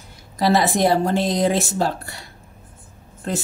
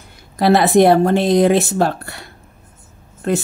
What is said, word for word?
kana siya mo ni wrist back.